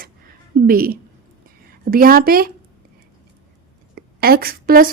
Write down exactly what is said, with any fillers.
B. यहाँ पे x plus